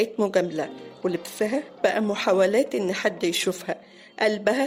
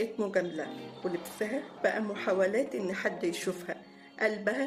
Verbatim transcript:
بقت مجاملة ولبسها بقى محاولات إن حد يشوفها، قلبها